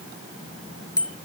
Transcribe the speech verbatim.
(no speech)